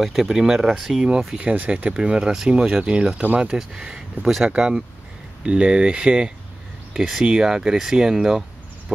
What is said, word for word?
Este primer racimo, fíjense, este primer racimo ya tiene los tomates. Después acá le dejé que siga creciendo